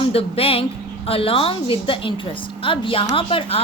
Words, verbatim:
the bank along with the interest. अब यहाँ पर आप